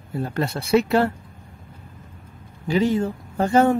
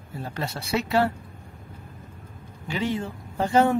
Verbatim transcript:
en la Plaza Seca, Grido, acá donde